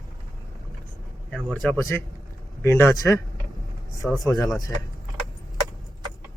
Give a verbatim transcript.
મરચા પછી ભીંડા છે, સરસ મજાના છે.